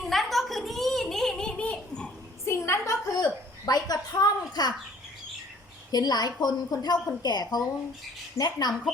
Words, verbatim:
นั้นก็คือนี่นี่นี่นี่สิ่งนั้นก็คือใบกระท่อมค่ะเห็นหลายคนคนเฒ่าคนแก่เขาแนะนำเขา